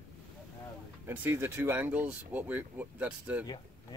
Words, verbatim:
And see the two angles, what we, what, that's the... Yeah.